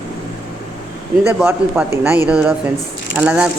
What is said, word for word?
இந்த பாட்டில் பார்த்திங்கன்னா இருபது ரூபா ஃப்ரெண்ட்ஸ், நல்லா தான்